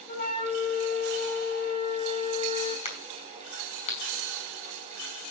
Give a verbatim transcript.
(no speech)